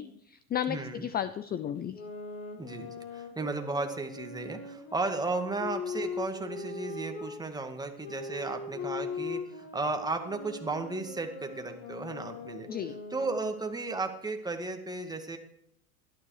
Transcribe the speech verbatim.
ना मैं किसी की हुँ। फालतू सुनूँगी। जी, जी। नहीं मतलब बहुत सही चीज़ है ये और अ, मैं आपसे एक और छोटी-सी चीज़ ये पूछना चाहूँगा कि जैसे आपने कहा कि अ, आप ना कुछ बाउंड्रीज़ सेट करके रखते हो, है ना, अपने लिए। जी। तो अ, कभी आपके करियर पे जैसे